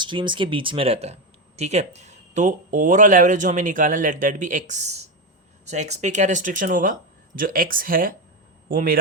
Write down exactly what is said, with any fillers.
Extremes के बीच में रहता है, ठीक है। तो ओवरऑल एवरेज जो हमें निकालना है, let that B x. So x पे क्या रिस्ट्रिक्शन होगा, जो एक्स है वो मेरा